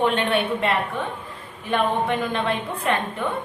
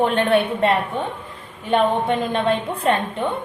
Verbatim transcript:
Folded వైపు back, ఇలా open ఉన్న వైపు ఫ్రంట్.